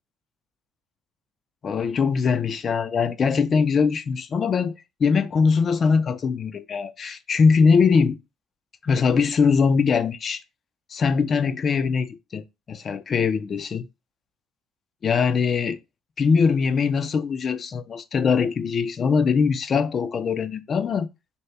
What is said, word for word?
Vallahi çok güzelmiş ya. Yani gerçekten güzel düşünmüşsün ama ben yemek konusunda sana katılmıyorum ya. Çünkü ne bileyim, mesela bir sürü zombi gelmiş. Sen bir tane köy evine gittin. Mesela köy evindesin. Yani bilmiyorum, yemeği nasıl bulacaksın, nasıl tedarik edeceksin ama dediğim gibi silah da o kadar önemli ama